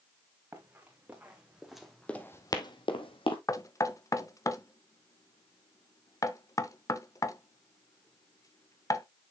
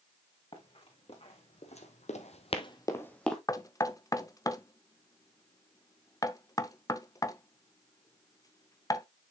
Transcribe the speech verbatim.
(no speech)